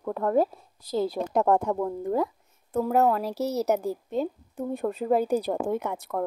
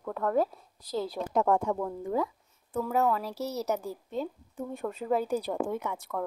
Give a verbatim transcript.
Coat হবে সেই জন্য। একটা কথা বন্ধুরা, তোমরাও অনেকেই এটা দেখবে, তুমি শ্বশুরবাড়িতে যতই কাজ করো